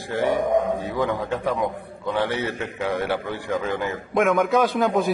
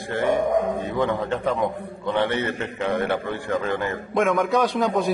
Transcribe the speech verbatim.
Y bueno, acá estamos con la ley de pesca de la provincia de Río Negro. Bueno, marcabas una posición.